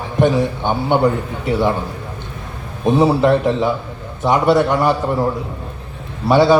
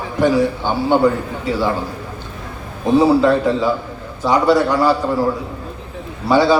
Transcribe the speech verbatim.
അപ്പന് അമ്മ വഴി കിട്ടിയതാണെന്ന്. ഒന്നും ഉണ്ടായിട്ടല്ല. താഴ്വര കാണാത്തവനോട് മല